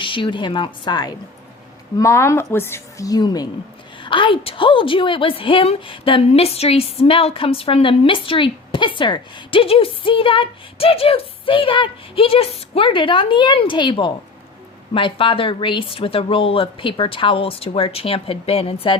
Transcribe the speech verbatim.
shooed him outside. Mom was fuming. I told you it was him. The mystery smell comes from the mystery pisser. Did you see that? Did you see that? He just squirted on the end table. My father raced with a roll of paper towels to where Champ had been and said,